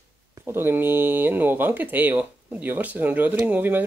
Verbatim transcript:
Foto che mi è nuova, anche Teo. Oddio, forse sono giocatori nuovi, ma